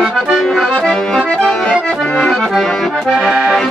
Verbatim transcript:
(no speech)